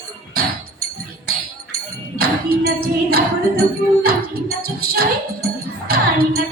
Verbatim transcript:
চিন্তা চেয়ে না করে তো চিন্তা চোখ সরে